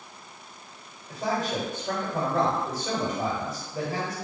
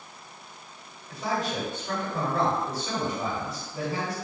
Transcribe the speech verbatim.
The flagship struck upon a rock with so much violence that it had its